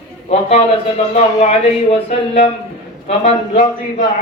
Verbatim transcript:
وقال صلى الله عليه وسلم فمن رغب